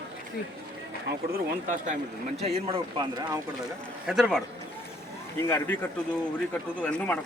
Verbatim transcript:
ಅವು ಕೊಡಿದ್ರೆ ಒಂದು ತಾಸು ಟೈಮ್ ಇರ್ತದೆ. ಮನುಷ್ಯ ಏನು ಮಾಡ್ಬೇಕಪ್ಪ ಅಂದ್ರೆ ಅವು ಕೊಡಿದಾಗ ಹೆದರಬಾರ್ದು. ಹಿಂಗೆ ಅರ್ಬಿ ಕಟ್ಟೋದು ಉರಿ ಕಟ್ಟೋದು ಎಂದೂ ಮಾಡಕ್ಕೆ